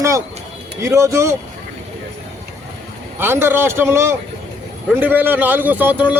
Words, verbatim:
ఈరోజు ఆంధ్ర రాష్ట్రంలో రెండు వేల నాలుగు సంవత్సరంలో